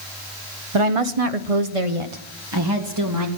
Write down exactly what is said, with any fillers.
But I must not repose there yet. I had still my